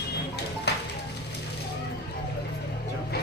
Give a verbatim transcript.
(no speech)